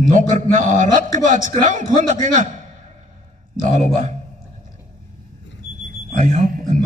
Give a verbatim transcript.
Nokar na arat ka ba at sekarang kau hendak ingat. Dah lo ba? I have